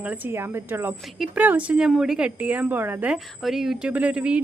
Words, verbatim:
ചെയ്യാൻ പറ്റുള്ളൂ. ഇപ്രാവശ്യം ഞാൻ മുടി കട്ട് ചെയ്യാൻ പോണത് ഒരു യൂട്യൂബിലൊരു വീഡിയോ